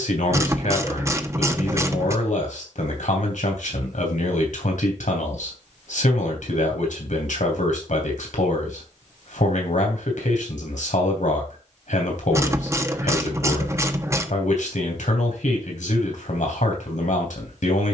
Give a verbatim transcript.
enormous cavern was neither more or less than the common junction of nearly twenty tunnels, similar to that which had been traversed by the explorers, forming ramifications in the solid rock and the pores, as it were, by which the internal heat exuded from the heart of the mountain, the only